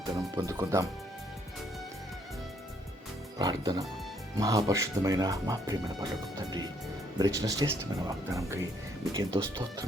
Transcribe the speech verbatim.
మనం పొందుకుందాం. ప్రార్థన. మహాపరిశుద్ధమైన మా ప్రియమైన పరలోకపు తండ్రి, మీరు ఇచ్చిన శ్రేష్టమైన వాగ్దానంకి మీకు ఎంతో స్తోత్రం